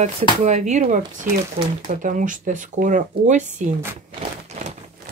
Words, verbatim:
Ацикловир в аптеку, потому что скоро осень.